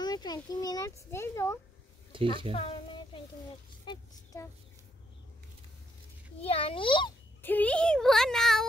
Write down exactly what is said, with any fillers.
हमें twenty minutes दे दो। ठीक है, ट्वेंटी मिनट्स एक्स्ट्रा यानी थ्री वन आवर।